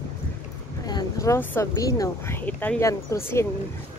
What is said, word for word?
Ayan, Rosa Vino, Italian cuisine.